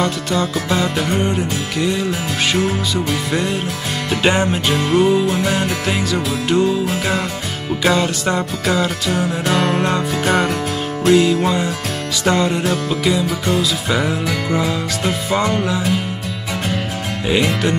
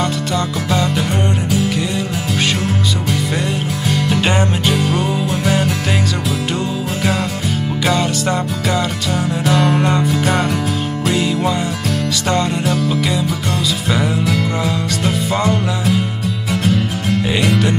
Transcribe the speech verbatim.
To talk about the hurting and killing of shoes, so we feeling the damage and ruin, man, the things that we're doing. God, we gotta stop, we gotta turn it all off, we gotta rewind, start it up again, because it fell across the fault line. Ain't that